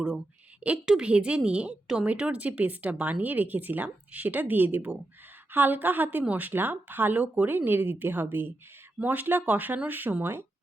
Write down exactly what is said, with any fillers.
গুঁড়ো একটু ভেজে নিয়ে টমেটোর যে পেস্টটা বানিয়ে রেখেছিলাম সেটা দিয়ে দেব। হালকা হাতে মশলা ভালো করে নেড়ে দিতে হবে। মশলা কষানোর সময়